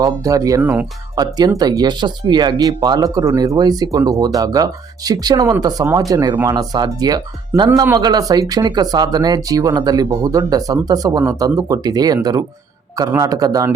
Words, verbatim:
ಜವಾಬ್ದಾರಿಯನ್ನು ಅತ್ಯಂತ ಯಶಸ್ವಿಯಾಗಿ ಪಾಲಕರು ನಿರ್ವಹಿಸಿಕೊಂಡು ಹೋದಾಗ ಶಿಕ್ಷಣವಂತ ಸಮಾಜ ನಿರ್ಮಾಣ ಸಾಧ್ಯ. ನನ್ನ ಮಗಳ ಶೈಕ್ಷಣಿಕ ಸಾಧನೆ ಜೀವನದಲ್ಲಿ ಬಹುದೊಡ್ಡ ಸಂತಸವನ್ನು ತಂದುಕೊಟ್ಟಿದೆ ಎಂದರು. ಕರ್ನಾಟಕ ದಾಂಡಿ